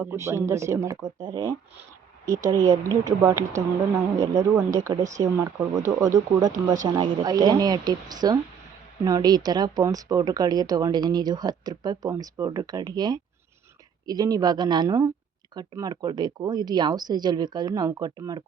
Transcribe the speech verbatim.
ಖುಷಿಯಿಂದ ಸೇವ್ ಮಾಡ್ಕೋತಾರೆ. ಈ ಥರ ಎರಡು ಲೀಟ್ರ್ ಬಾಟ್ಲ್ ತಗೊಂಡು ನಾವು ಎಲ್ಲರೂ ಒಂದೇ ಕಡೆ ಸೇವ್ ಮಾಡ್ಕೊಳ್ಬೋದು. ಅದು ಕೂಡ ತುಂಬ ಚೆನ್ನಾಗಿರುತ್ತೆ. ಐದನೆಯ ಟಿಪ್ಸ್ ನೋಡಿ, ಈ ಥರ ಪೌಂಡ್ಸ್ ಪೌಡ್ರ್ ಕಾಳಿಗೆ ತೊಗೊಂಡಿದ್ದೀನಿ. ಇದು ಹತ್ತು ರೂಪಾಯಿ ಪೌಂಡ್ಸ್ ಪೌಡ್ರ್ ಕಾಳಿಗೆ. ಇದನ್ನು ಇವಾಗ ನಾನು ಕಟ್ ಮಾಡ್ಕೊಳ್ಬೇಕು. ಇದು ಯಾವ ಸೈಜಲ್ಲಿ ಬೇಕಾದರೂ ನಾವು ಕಟ್ ಮಾಡ್ಕೊ